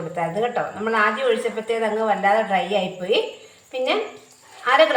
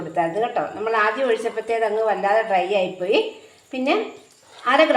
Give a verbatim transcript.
കൊടുത്തായിരുന്നു കേട്ടോ. നമ്മൾ ആദ്യം ഒഴിച്ചപ്പോഴത്തേത് അങ്ങ് വല്ലാതെ ഡ്രൈ ആയിപ്പോയി. പിന്നെ അര